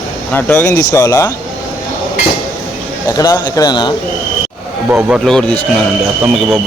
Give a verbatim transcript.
నా టోకెన్ తీసుకోవాలా? ఎక్కడ ఎక్కడైనా బొబ్బట్లు కూడా తీసుకున్నానండి అత్తమ్మకి. బొబ్బ